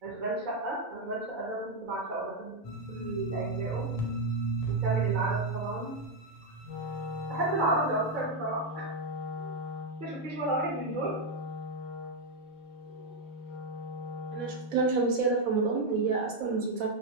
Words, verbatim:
أشغال شقة، أشغال شقة ده كنت باعشقه، باحب كل أجزائه، وكامل العدد طبعًا. باحب العربي أكتر بصراحة. أنتِ ما شُفتيش ولا واحد من دول؟ انا شفت لام شمسية ده في رمضان، وهي اصلا مسلسلات